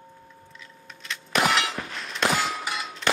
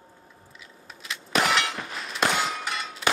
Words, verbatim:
(no speech)